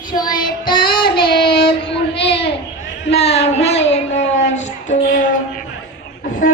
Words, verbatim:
শয়তানের মুহে না হয় নষ্ট।